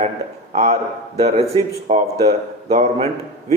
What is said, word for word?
and are the receipts of the government